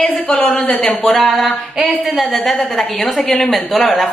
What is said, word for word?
ese color no es de temporada, este es la, la, la, la, la, que yo no sé quién lo inventó, la verdad.